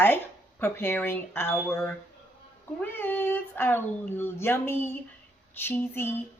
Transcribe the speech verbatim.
I preparing our grits, our yummy, cheesy